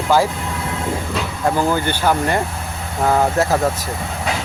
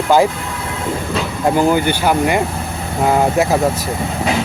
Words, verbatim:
pipe এবং ওই যে সামনে দেখা যাচ্ছে